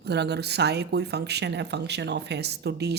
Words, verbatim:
अगर साए कोई फंक्शन है फंक्शन ऑफ एस तो डी